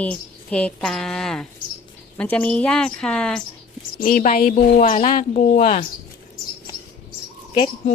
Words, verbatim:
เพกามันจะมีหญ้าคามีใบบัวรากบัวเก๊กฮ